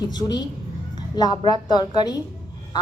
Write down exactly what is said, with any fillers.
খিচুড়ি, লাবড়ার তরকারি